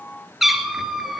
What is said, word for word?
(no speech)